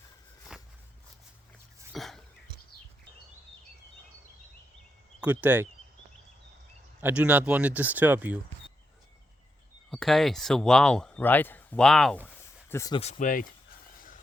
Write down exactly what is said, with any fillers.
Good day. I do not want to disturb you. Okay, so wow, right? Wow, this looks great.